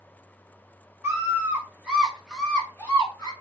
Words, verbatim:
(no speech)